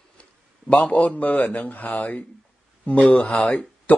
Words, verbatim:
bom ôn mơ nâng hỏi mơ hỏi